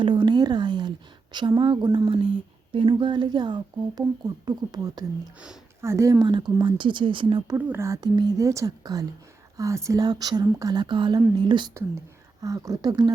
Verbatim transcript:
లోనే రాయాలి. క్షమాగుణమనే పెనుగాలికి ఆ కోపం కొట్టుకుపోతుంది. అదే మనకు మంచి చేసినప్పుడు రాతి మీదే చెక్కాలి. ఆ శిలాక్షరం కలకాలం నిలుస్తుంది. ఆ కృతజ్ఞత